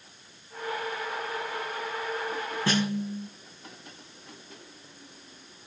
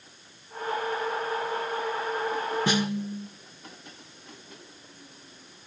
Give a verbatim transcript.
(no speech)